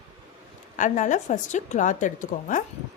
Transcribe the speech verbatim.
அதனால் first cloth எடுத்துக்கோங்க.